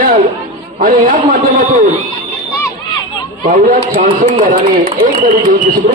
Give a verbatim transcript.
आणि याच माध्यमातून पाहुयात छान सुंदर आणि एक गडी घेऊन